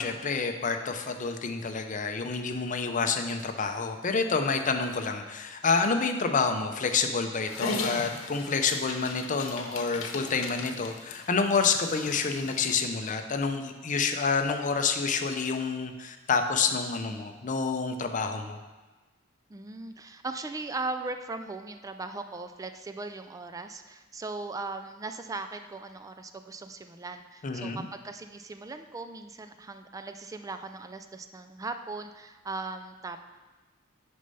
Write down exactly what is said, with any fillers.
Siyempre part of adulting talaga yung hindi mo maiwasan yung trabaho. Pero ito, maitanong ko lang, ah, ano ba yung trabaho mo? Flexible ba ito? At kung flexible man ito, no, or full-time man ito, anong oras ka ba usually nagsisimula? At anong, usu- ah, anong oras usually yung tapos nung ano mo, nung trabaho mo? Hmm. Actually, ah, work from home yung trabaho ko, flexible yung oras. So, um, nasa sa akin kung anong oras ko gustong simulan. So, Mhm. kapag kasi sinisimulan ko, minsan hang, ah, nagsisimula ka ng alas dos ng hapon, um, tap,